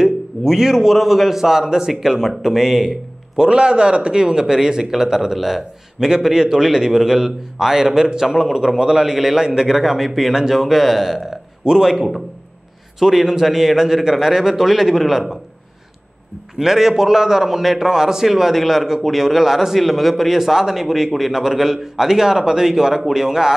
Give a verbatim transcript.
உயிர் உறவுகள் சார்ந்த சிக்கல் மட்டுமே. பொருளாதாரத்துக்கு இவங்க பெரிய சிக்கலை தரதில்ல. மிகப்பெரிய தொழிலதிபர்கள், ஆயிரம் பேருக்கு சம்பளம் கொடுக்குற முதலாளிகளெல்லாம் இந்த கிரக அமைப்பு இணைஞ்சவங்க உருவாக்கி விட்டோம். சூரியனும் சனியை இணைஞ்சிருக்கிற நிறைய பேர் தொழிலதிபர்களாக இருப்பாங்க. நிறைய பொருளாதார முன்னேற்றம், அரசியல்வாதிகளாக இருக்கக்கூடியவர்கள், அரசியலில் மிகப்பெரிய சாதனை புரியக்கூடிய நபர்கள், அதிகார பதவிக்கு வரக்கூடியவங்க,